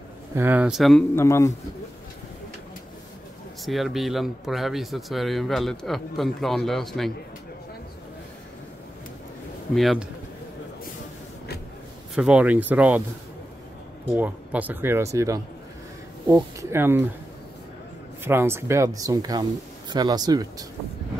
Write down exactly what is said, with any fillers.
Eh, sen när man ser bilen på det här viset så är det ju en väldigt öppen planlösning. Med förvaringsrad på passagerarsidan. Och en fransk bädd som kan fällas ut.